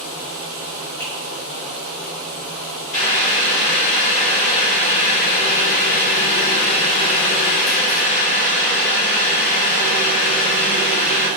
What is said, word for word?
(no speech)